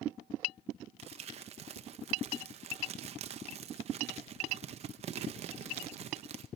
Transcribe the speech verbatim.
(no speech)